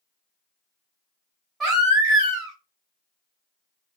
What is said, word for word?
(no speech)